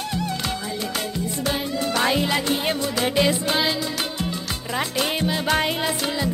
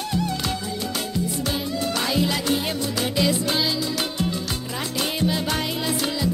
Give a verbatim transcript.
बाईला घे मुद टेस्मन राटेम बाईला सुलंग